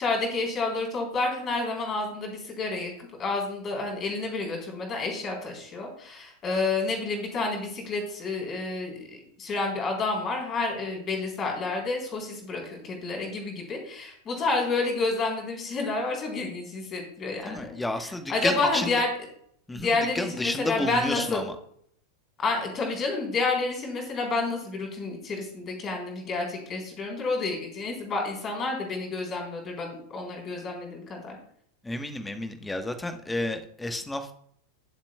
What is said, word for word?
dışarıdaki eşyaları toplarken her zaman ağzında bir sigara yakıp ağzında hani eline bile götürmeden eşya taşıyor. Ee, ne bileyim bir tane bisiklet e, e, süren bir adam var. Her e, belli saatlerde sosis bırakıyor kedilere gibi gibi. Bu tarz böyle gözlemlediğim şeyler var. Çok ilginç hissettiriyor Değil yani. mi? Ya aslında dükkanın Acaba hani içinde, diğer hı hı, diğerleri dükkanın için dışında mesela ben bulunuyorsun nasıl ama. A- tabii canım diğerleri için mesela ben nasıl bir rutinin içerisinde kendimi gerçekleştiriyorumdur o da ilginç. Neyse ba- insanlar da beni gözlemliyordur ben onları gözlemlediğim kadar. Eminim eminim. Ya zaten e, esnaf